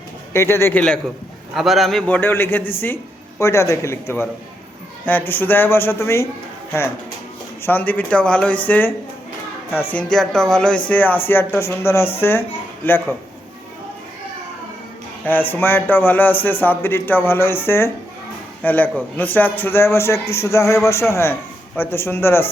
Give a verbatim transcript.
এটা দেখে লেখো। আবার আমি বোর্ডেও লিখে দিছি, ওইটা দেখে লিখতে পারো। হ্যাঁ, একটু সুদায় বসো তুমি। হ্যাঁ, শান্তিপীঠটাও ভালো হয়েছে, হ্যাঁ সিনথিয়ারটাও ভালো হয়েছে, আসিয়ারটাও সুন্দর হচ্ছে, লেখো। হ্যাঁ, সুমাইয়ারটাও ভালো আছে, সাব্বিরিরটাও ভালো হয়েছে, হ্যাঁ লেখো। নুসরাত সুদায় বসে, একটু সোজা হয়ে বসো। হ্যাঁ, হয়তো সুন্দর আছে।